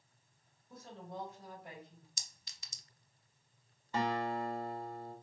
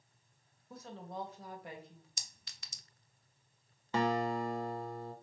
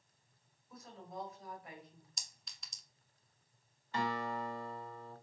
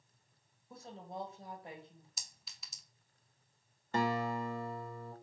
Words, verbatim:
Put on a wall-flower baking